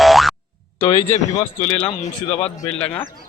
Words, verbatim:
তো এই যে ভিউয়ার্স চলে এলাম মুর্শিদাবাদ বেলডাঙ্গা।